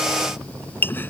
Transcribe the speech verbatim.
(no speech)